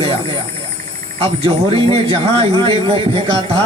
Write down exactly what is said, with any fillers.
गया। अब जौहरी ने जहां हीरे को फेंका था